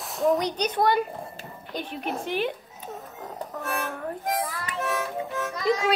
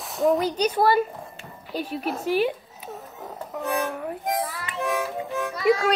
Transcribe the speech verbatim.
We'll read this one, if you can see it. You can